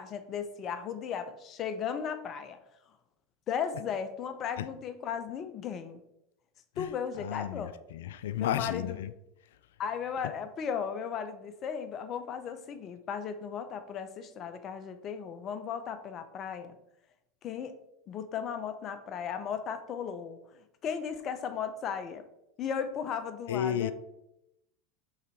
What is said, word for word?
A gente descia, arrodeava, chegamos na praia. Deserto, uma praia que não tinha quase ninguém. Se tu vê o jeito, aí pronto. Imagina. Aí meu marido, é pior, meu marido disse, ei, vamos fazer o seguinte, para a gente não voltar por essa estrada que a gente errou, vamos voltar pela praia. Quem botamos a moto na praia, a moto atolou. Quem disse que essa moto saía? E eu empurrava do lado. E...